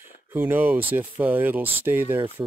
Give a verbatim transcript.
who knows if uh, it'll stay there for